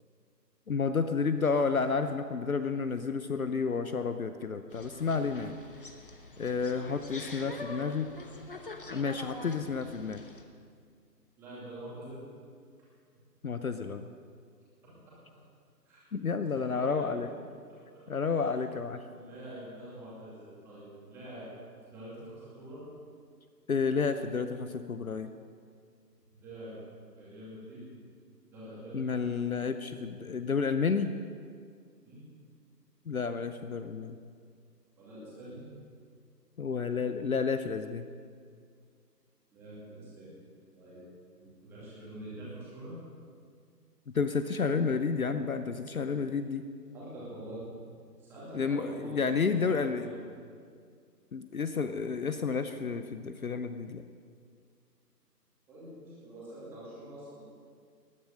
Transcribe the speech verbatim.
موضوع التدريب ده اه لا انا عارف ان هو كان بيدرب انه ينزلوا صورة ليه وهو شعره ابيض كده وبتاع، بس ما علينا يعني. آه، حط اسم ده في دماغي. ماشي، حطيت اسم ده في دماغي. اللاعب ده معتزل. معتزل اه. يلا ده انا هروق عليك، هروق عليك يا معلم. اللاعب ده معتزل. طيب لاعب في دوريات الخمسة الكبرى. آه، لعب في الدوريات الخمسة الكبرى أيوة. لاعب في ريال مدريد الدوري الألماني. ما لعبش في الد- الدوري الألماني؟ مم؟ لا ما لعبش في الدوري الألماني. ولا الإسباني. ولا لا لا في الأسباني. لاعب في الإسباني. طيب معلش نقول إيه، لاعب في برشلونة. أنت ما سألتش على ريال مدريد يا عم بقى، أنت ما سألتش على ريال مدريد دي. عندك والله، سألتك على لم- يعني إيه الدوري الألماني؟ برشلونة. لسه لسه ما لعبش في في الد- في ريال مدريد لا. طيب ماشي، ما أنا بسألك على برشلونة أصلا.